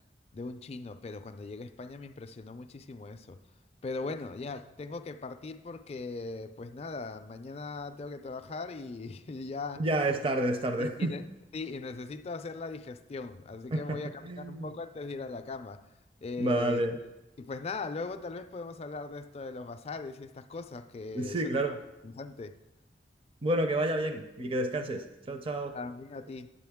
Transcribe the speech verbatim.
de un chino, pero cuando llegué a España me impresionó muchísimo eso. Pero bueno, ya tengo que partir porque, pues nada, mañana tengo que trabajar y, y ya, Ya es tarde, es tarde. y, ne- sí, y necesito hacer la digestión, así que voy a caminar un poco antes de ir a la cama. Vale. Eh, y pues nada, luego tal vez podemos hablar de esto de los bazares y estas cosas que Sí, suena claro. interesante. Bueno, que vaya bien y que descanses. Chao, chao. También a ti.